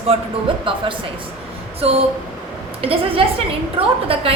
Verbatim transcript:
got to do with buffer size. So this is just an intro to the kind